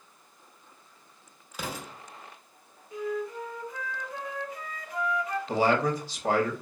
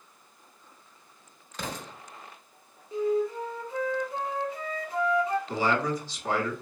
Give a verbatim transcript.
The Labyrinth, Spider...